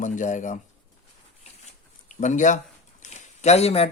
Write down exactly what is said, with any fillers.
बन जाएगा। बन गया क्या ये मैट्रिक्स